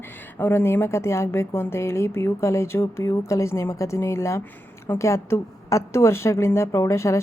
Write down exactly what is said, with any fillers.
ಅವರ ನೇಮಕಾತಿ ಆಗಬೇಕು ಅಂತ ಹೇಳಿ P U college P U college ನೇಮಕಾತಿನೂ ಇಲ್ಲ. ಓಕೆ ಹತ್ತು ಹತ್ತು ವರ್ಷಗಳಿಂದ ಪ್ರೌಢಶಾಲಾ